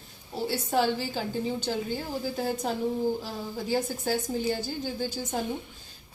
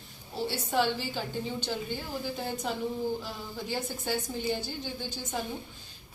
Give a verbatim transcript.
ਉਹ ਇਸ ਸਾਲ भी कंटिन्यू चल रही है। ਉਹਦੇ तहत ਸਾਨੂੰ ਵਧੀਆ सक्सैस मिली है जी, जिहदे च ਸਾਨੂੰ